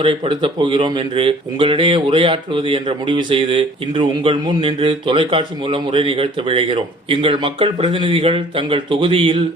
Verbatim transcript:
நடைமுறைப்படுத்தப் போகிறோம் என்று உங்களிடையே உரையாற்றுவது என்ற முடிவு செய்து இன்று உங்கள் முன் நின்று தொலைக்காட்சி மூலம் உரை நிகழ்த்த விழைகிறோம். எங்கள் மக்கள் பிரதிநிதிகள் தங்கள் தொகுதியில்